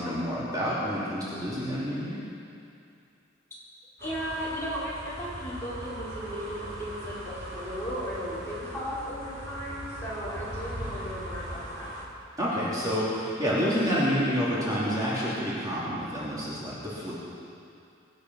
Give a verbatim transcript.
something more about when it comes to losing them, maybe? Yeah, you know, I've heard that people can lose weight with things like the flu or the whooping cough over time, so I do want to know more about that. Okay, so yeah, losing that immunity over time is actually pretty common with illnesses like the flu.